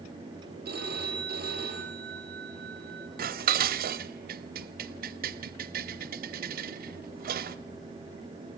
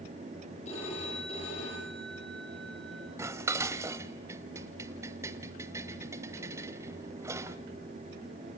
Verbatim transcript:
(no speech)